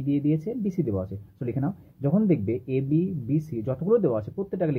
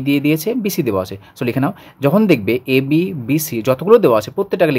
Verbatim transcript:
দিয়ে দিয়েছে, বিসি দেওয়া আছে। সো লিখে নাও, যখন দেখবে এ বি বিসি যতগুলো দেওয়া আছে প্রত্যেকটাকে